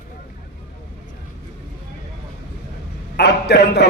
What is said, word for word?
अत्यंत